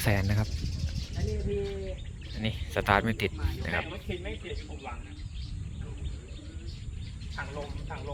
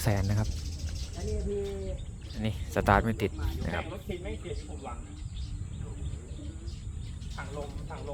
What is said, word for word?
แสนนะครับอันนี้สตาร์ทไม่ติดนะครับรถคิงไม่เปลี่ยนผมหวังถังลมถังลม